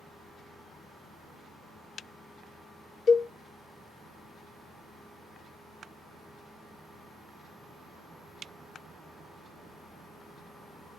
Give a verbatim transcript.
(no speech)